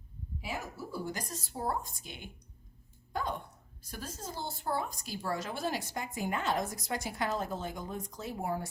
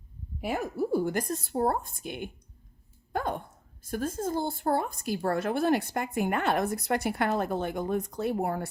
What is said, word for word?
Oh, ooh, this is Swarovski. Oh, so this is a little Swarovski brooch. I wasn't expecting that. I was expecting kind of like a like a Liz Claiborne or